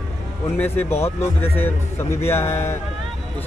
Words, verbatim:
उनमें से बहुत लोग जैसे समी भैया हैं,